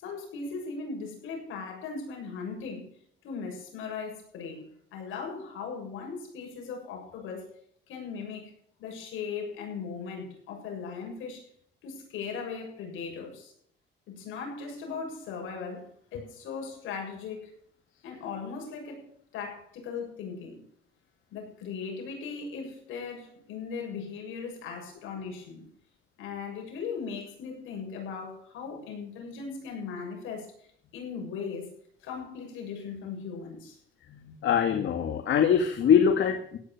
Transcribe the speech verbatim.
Some species even display patterns when hunting to mesmerize prey. I love how one species of octopus can mimic the shape and movement of a lionfish to scare away predators. It's not just about survival, it's so strategic and almost like a tactical thinking. The creativity if their in their behavior is astonishing, and it really makes me think about how intelligence can manifest in ways completely different from humans. I know. And if we look at